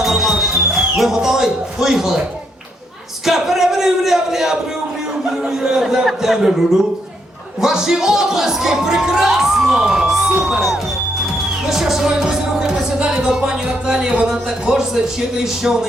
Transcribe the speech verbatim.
Вигадай, поїхали. Ваші оплески, прекрасно, супер. Ну що, шановні друзі, рухаємося далі до пані Наталії, вона також зачитує, що